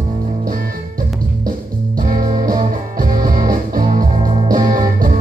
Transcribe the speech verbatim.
(no speech)